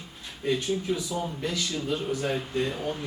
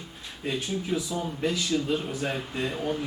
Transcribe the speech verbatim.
E, çünkü son beş yıldır özellikle on